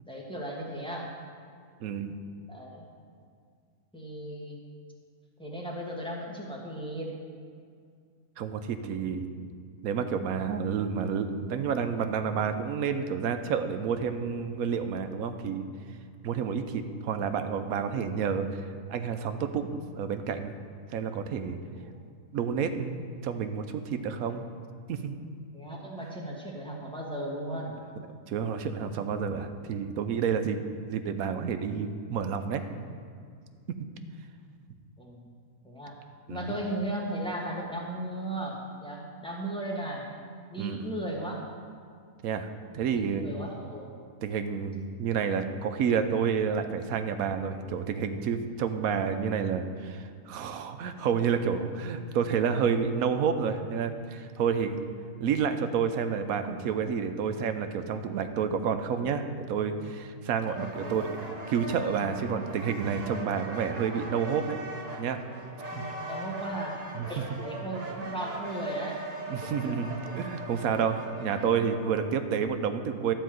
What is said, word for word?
Đấy, kiểu là như thế à. Ừ. Đấy, thì thế nên là bây giờ tôi đang vẫn chưa có thịt. Không có thịt thì nếu mà kiểu bà mà tất nhiên mà đang bà, đang là bà cũng nên kiểu ra chợ để mua thêm nguyên liệu mà đúng không, thì mua thêm một ít thịt, hoặc là bạn hoặc bà có thể nhờ anh hàng xóm tốt bụng ở bên cạnh xem là có thể donate cho mình một chút thịt được không. Thế á, nhưng mà chưa nói chuyện với hàng xóm bao giờ luôn. Chứ không nói chuyện với hàng xóm bao giờ à, thì tôi nghĩ đây là dịp dịp để bà có thể đi mở lòng đấy. Ừ, thế à. Ừ. Và tôi hình như đang thấy là Hà Nội đang mưa. Dạ, đang mưa đây này. Ừ. Đi cũng lười quá. Thế à, thế Đi thì cũng lười quá. Ừ. tình hình như này là có khi là tôi lại phải sang nhà bà rồi, kiểu tình hình chứ trông bà như này là hầu như là kiểu tôi thấy là hơi bị no hope rồi, nên là thôi thì list lại cho tôi xem là bà còn thiếu cái gì để tôi xem là kiểu trong tủ lạnh tôi có còn không nhá, để tôi sang gọi để tôi cứu trợ bà, chứ còn tình hình này trông bà có vẻ hơi bị no hope đấy nhá. Đâu hôm qua. Thế thôi cũng đọc người đấy. Không sao đâu, nhà tôi thì vừa được tiếp tế một đống từ quê